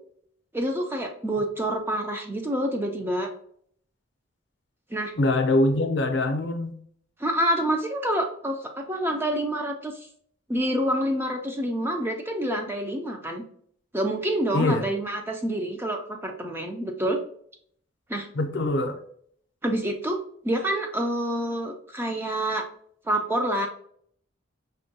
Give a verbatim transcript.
Itu tuh kayak bocor parah gitu loh tiba-tiba. Nah, Nggak ada hujan, nggak ada angin. heeh, otomatis kan kalau eh, apa lantai lima ratus di ruang lima ratus lima berarti kan di lantai lima kan? Gak mungkin dong lantai Iya, lima atas sendiri kalau apartemen, betul? Nah, betul. habis itu dia kan eh, kayak lapor lah